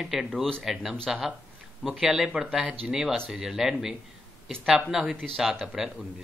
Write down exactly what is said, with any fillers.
Tedros Adhanom साहब। मुख्यालय पड़ता है जिनेवा स्विट्जरलैंड में। स्थापना हुई थी सात अप्रैल उन्नीस